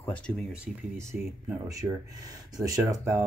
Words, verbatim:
Quest tubing or C P V C, not real sure. So the shutoff valve